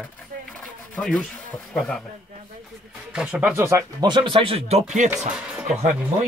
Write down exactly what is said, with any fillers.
No już, wkładamy. Proszę bardzo, możemy zajrzeć do pieca, kochani moi.